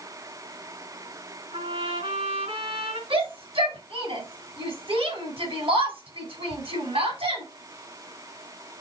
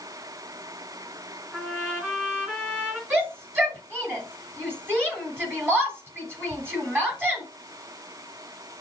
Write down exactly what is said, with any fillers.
Mister Penis, you seem to be lost between two mountains.